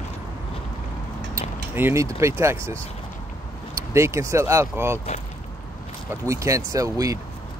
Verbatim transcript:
and you need to pay taxes. They can sell alcohol, but we can't sell weed.